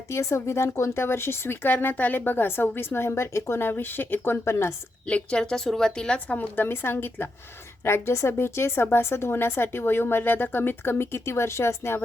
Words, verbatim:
भारतीय संविधान कोणत्या वर्षी स्वीकारण्यात आले? बघा, सव्वीस नोव्हेंबर एकोणावीसशे एकोणपन्नास. लेक्चरच्या सुरुवातीलाच हा मुद्दा मी सांगितला. राज्यसभेचे सभासद होण्यासाठी वयोमर्यादा कमीत कमी किती वर्ष असणे आवश्यक